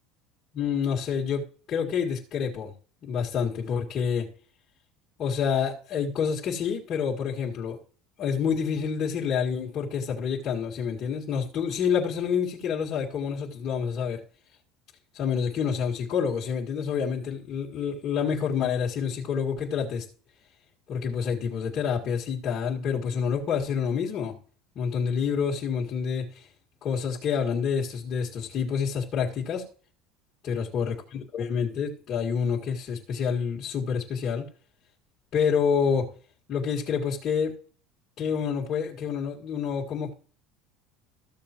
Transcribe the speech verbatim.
Mm, No sé, yo creo que discrepo bastante porque, o sea, hay cosas que sí, pero por ejemplo, es muy difícil decirle a alguien por qué está proyectando, ¿sí me entiendes? No, tú, si la persona ni siquiera lo sabe, ¿cómo nosotros lo vamos a saber? O sea, a menos de que uno sea un psicólogo, ¿sí me entiendes? Obviamente l- l- la mejor manera es ir a un psicólogo que trates, porque pues hay tipos de terapias y tal, pero pues uno lo puede hacer uno mismo. Un montón de libros y un montón de cosas que hablan de estos, de estos tipos y estas prácticas. Te los puedo recomendar, obviamente. Hay uno que es especial, súper especial. Pero lo que discrepo es que, que uno no puede, que uno no, uno como